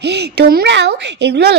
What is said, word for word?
তোমরাও এগুলো